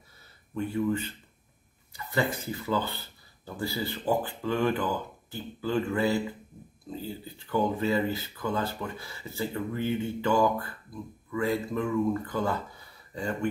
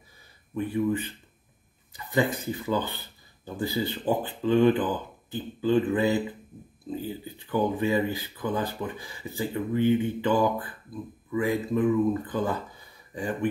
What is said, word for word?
we use Flexi-Floss. Now this is ox blood or deep blood red. It's called various colours, but it's like a really dark red maroon colour. Uh, we